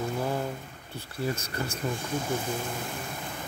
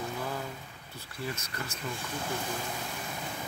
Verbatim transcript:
На пускается с Красного круга до